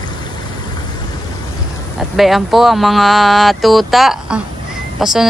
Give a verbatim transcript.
At bayan po ang mga tuta. Pasunod